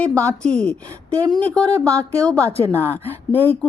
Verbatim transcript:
বাঁচি তেমনি করে বাঁকেও বাঁচে না। নেই